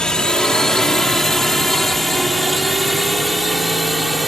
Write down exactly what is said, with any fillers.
(no speech)